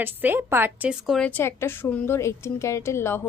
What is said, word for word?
से পারচেজ করেছে একটা সুন্দর এইটিন ক্যারেটের লহ